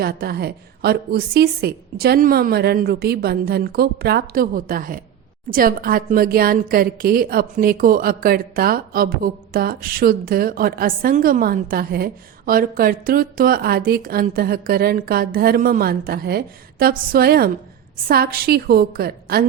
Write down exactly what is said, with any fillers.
जाता है और उसी से जन्म मरण रूपी बंधन को प्राप्त होता है। जब आत्मज्ञान करके अपने को अकर्ता, अभोक्ता, शुद्ध और असंग मानता है और कर्तृत्व आदि अंतःकरण का धर्म मानता है, तब स्वयं साक्षी होकर